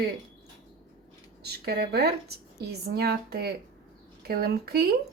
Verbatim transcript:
шкереберть і зняти килимки